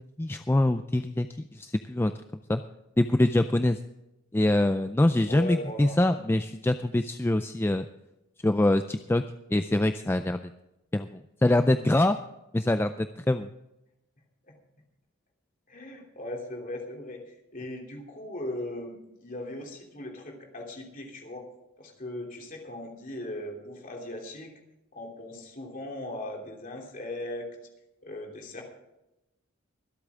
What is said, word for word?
je crois, ou teriyaki, je sais plus, un truc comme ça. Des boulettes japonaises. Et euh, non, j'ai jamais goûté ça, mais je suis déjà tombé dessus aussi euh, sur euh, TikTok. Et c'est vrai que ça a l'air d'être hyper bon. Ça a l'air d'être gras, mais ça a l'air d'être très bon. Ouais, c'est vrai, c'est vrai. Et du coup, euh, il y avait aussi tous les trucs atypiques, tu vois. Parce que tu sais, quand on dit euh, bouffe asiatique, on pense souvent à des insectes, euh, des serpents.